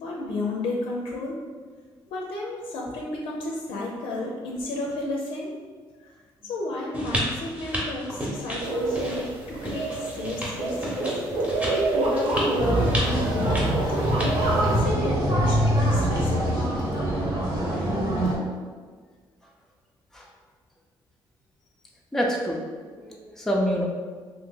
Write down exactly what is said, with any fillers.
far beyond their control. For them, suffering becomes a cycle instead of a lesson. So while policymakers, societies work to create safe spaces, we have to learn to present emotional space. That's true. Some, you know,